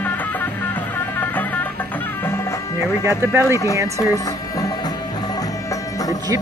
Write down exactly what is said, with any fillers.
Here we got the belly dancers. The gypsy